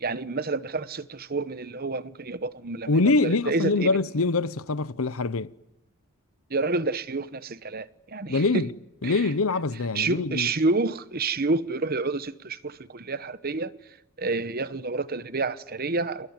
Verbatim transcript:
يعني مثلا بخمس ست شهور من اللي هو ممكن يقبضهم لما يبقى وليه مدرس، ليه ده اصلا اذا ليه اتقبل. مدرس ليه مدرس يختبر في كل حربيه؟ يا راجل ده الشيوخ نفس الكلام يعني. ده ليه ليه ليه العبث ده يعني؟ الشيوخ ليه ليه الشيوخ الشيوخ بيروحوا يقعدوا ست شهور في الكليه الحربيه، آه، ياخدوا دورات تدريبيه عسكريه